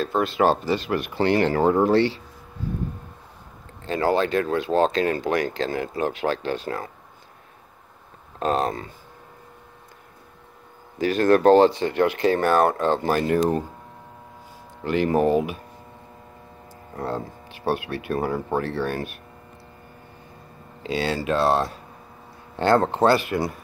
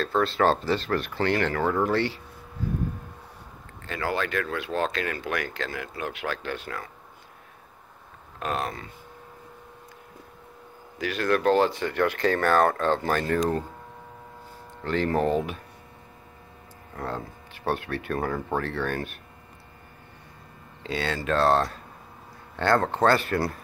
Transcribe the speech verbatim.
First off, this was clean and orderly, and all I did was walk in and blink, and it looks like this now. Um, these are the bullets that just came out of my new Lee mold. Um, it's supposed to be two hundred forty grains. And uh, I have a question.